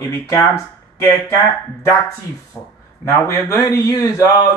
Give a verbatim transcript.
it becomes quelqu'un d'actif. Now we are going to use all